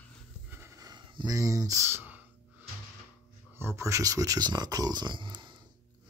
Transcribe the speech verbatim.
means our pressure switch is not closing.